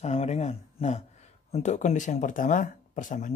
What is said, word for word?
sama dengan. Nah, untuk kondisi yang pertama persamaannya